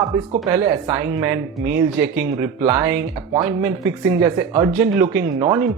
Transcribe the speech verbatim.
आप इसको पहले assignment, mail checking, replying, appointment fixing जैसे अर्जेंट लुकिंग नॉन